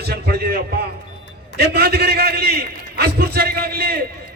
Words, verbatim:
ಪಡೆದಿವೆಯಪ್ಪ. ನಿಮ್ಮ ಮಾದಿಗರಿಗಾಗಲಿ ಅಸ್ಪೃಶ್ಯರಿಗಾಗಲಿ